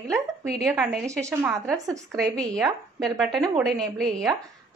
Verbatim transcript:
Video കണ്ടതിന് ശേഷം മാത്രം സബ്സ്ക്രൈബ് ചെയ്യുക, ബെൽ ബട്ടനും കൂടെ എനേബിൾ ചെയ്യുക.